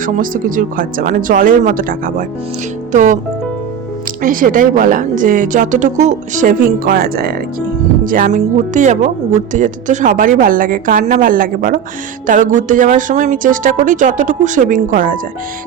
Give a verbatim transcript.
সমস্ত কিছুর খরচা, মানে জলের মতো টাকা বয়। তো সেটাই বলা যে যতটুকু সেভিং করা যায় আর কি, যে আমি ঘুরতে যাব, ঘুরতে যেতে তো সবারই ভালো লাগে, কার না ভালো লাগে বলো, তবে ঘুরতে যাওয়ার সময় আমি চেষ্টা করি যতটুকু সেভিং করা যায়।